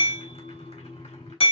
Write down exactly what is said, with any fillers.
(no speech)